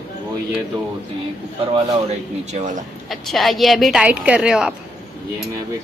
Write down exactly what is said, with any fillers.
वो ये दो होते हैं, ऊपर वाला और एक नीचे वाला। अच्छा, ये अभी टाइट कर रहे हो आप? ये मैं अभी